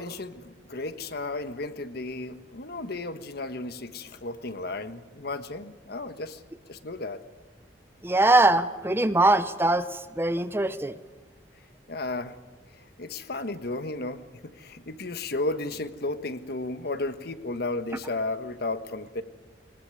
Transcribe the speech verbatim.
Ancient Greeks uh, invented the, you know, the original unisex clothing line. Imagine. Oh, just just do that. Yeah, pretty much. That's very interesting. Yeah, it's funny though, you know, if you showed ancient clothing to modern people nowadays uh, without context.